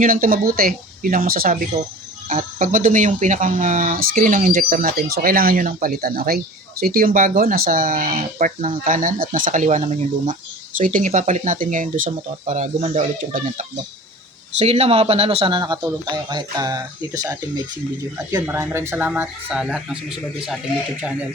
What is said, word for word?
Yun lang ito mabuti. Yun lang masasabi ko. At pag madumi yung pinakang uh, screen ng injector natin, so kailangan nyo ng palitan, okay? So ito yung bago, nasa part ng kanan at nasa kaliwa naman yung luma. So ito yung ipapalit natin ngayon doon sa motor para gumanda ulit yung kanyang takbo. So yun lang mga panalo, sana nakatulong tayo kahit uh, dito sa ating mixing video. At yun, maraming maraming salamat sa lahat ng sumusubaybay sa ating YouTube channel.